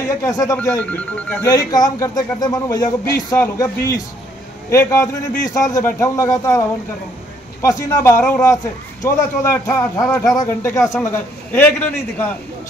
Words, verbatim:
ये कैसे दब जाएगी? यही काम करते करते मनु भैया को बीस साल हो गया, बीस एक आदमी ने बीस साल से बैठा हूँ, लगातार हवन कर रहा हूँ, पसीना बहा रहा हूँ रात से, चौदह चौदह अठारह अठारह घंटे के आसन लगाए, एक ने नहीं दिखा।